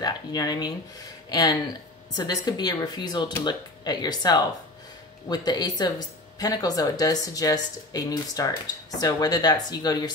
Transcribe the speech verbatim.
that, you know what I mean? And so this could be a refusal to look at yourself. With the Ace of Pentacles, though, it does suggest a new start. So whether that's you go to your